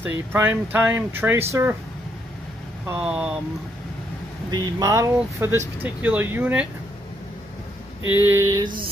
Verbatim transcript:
The Primetime Tracer. Um, the model for this particular unit is